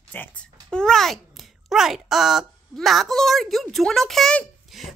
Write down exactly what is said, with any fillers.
That's right. Right. Uh, Magolor, you doing okay?